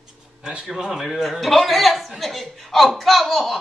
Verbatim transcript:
Ask your mom, maybe that hurts. Don't ask me! Oh, come on!